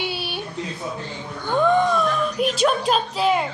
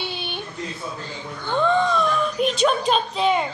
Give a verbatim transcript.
Oh, he jumped up there.